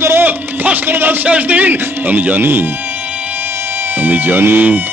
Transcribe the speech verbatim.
করো, ফাঁস করে দাও শেষ দিন। আমি জানি, আমি জানি